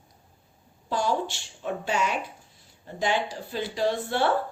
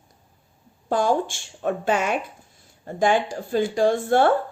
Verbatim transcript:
pouch or bag that filters the